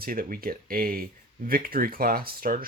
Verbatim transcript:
say that we get a Victory class starter